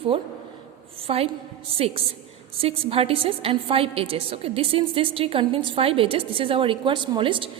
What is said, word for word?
four, five, six. six vertices and five edges. Okay, this since this tree contains five edges, this is our required smallest